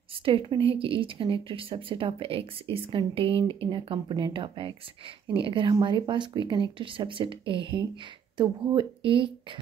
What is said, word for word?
statement है कि each connected subset of x is contained in a component of x, यानी अगर हमारे पास कोई कनेक्टेड सबसेट ए है तो वो एक